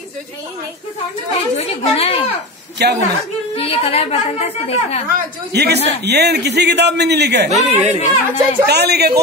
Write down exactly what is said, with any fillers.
क्या गुना कि ये कलर बदलता है, इसको देखना। ये किस ये किसी किताब में नहीं लिखा है। कहाँ लिखा है?